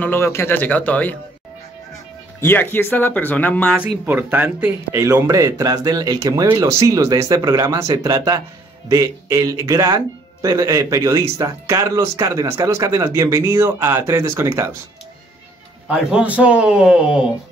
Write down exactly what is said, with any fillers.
No lo veo que haya llegado todavía. Y aquí está la persona más importante, el hombre detrás del el que mueve los hilos de este programa. Se trata de el gran per, eh, periodista Carlos Cárdenas. Carlos Cárdenas, bienvenido a Tres Desconectados. Alfonso,